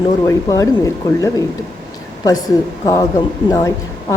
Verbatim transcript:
இன்னொரு வழிபாடு மேற்கொள்ள வேண்டும். பசு, காகம், நாய்